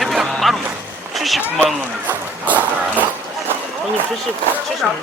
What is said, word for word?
회비가 따로 칠십구만 원. 형님 칠십, 칠십육 만